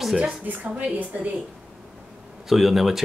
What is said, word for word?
We just discovered it yesterday. So you'll never check?